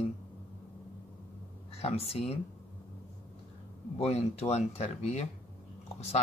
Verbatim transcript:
خمسين بوينت واحد تربيع كوساين